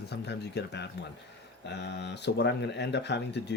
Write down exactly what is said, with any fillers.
and sometimes you get a bad one. Uh, so what I'm going to end up having to do